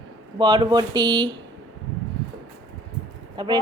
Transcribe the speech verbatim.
বরবটি, তারপরে